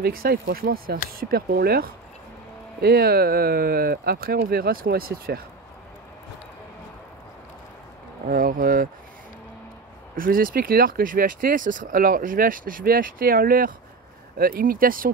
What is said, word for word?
Avec ça, et franchement, c'est un super bon leurre. Et euh, après, on verra ce qu'on va essayer de faire. Alors, euh, je vous explique les leurres que je vais acheter. Ce sera, alors, je vais, ach je vais acheter un leurre euh, imitation